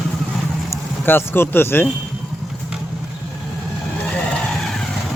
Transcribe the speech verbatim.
কাজ করতেছে।